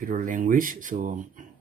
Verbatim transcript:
computer language. So